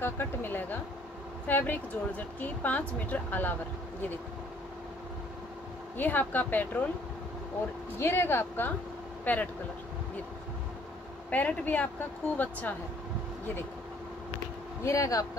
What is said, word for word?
का कट मिलेगा fabric georgette की पाँच मीटर अलावर। ये देखो ये है आपका पेट्रोल और ये रहेगा आपका पैरेट कलर। ये देखो पैरेट भी आपका खूब अच्छा है। ये देखो ये रहेगा आपका